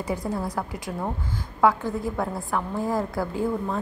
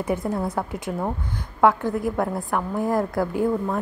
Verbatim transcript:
எடுத்து நாங்கள் சாப்பிட்டுட்டு இருந்தோம். பார்க்குறதுக்கே பாருங்கள் செம்மையாக இருக்குது. அப்படியே ஒரு மாதிரி